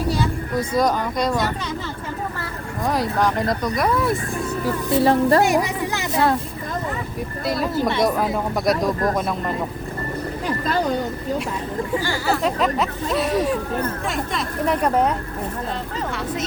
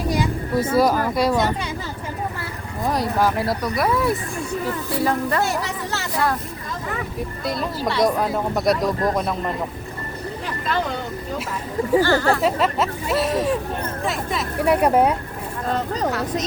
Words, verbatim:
Puso, okay ba? Ay, laki na to guys. fifty lang daw. Ah, fifty lang. Mag ano ko mag-adobo ko ng manok. Inay ka ba?